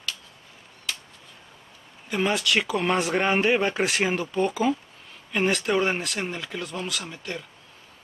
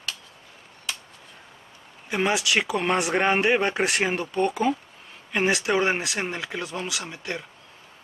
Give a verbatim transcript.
De más chico a más grande va creciendo poco. En este orden es en el que los vamos a meter.